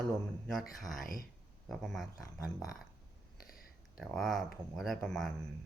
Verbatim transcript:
รวมยอดขายก็ประมาณ สามพัน บาทแต่ว่าผมก็ได้ประมาณ